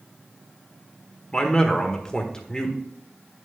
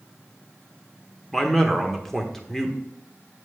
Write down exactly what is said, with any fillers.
My men are on the point of mutiny.